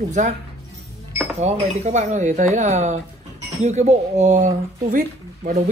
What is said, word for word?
đủ dai. Đó, vậy thì các bạn có thể thấy là như cái bộ uh, tu vít và đầu